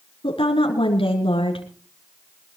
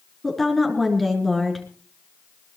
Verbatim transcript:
Wilt thou not one day, Lord,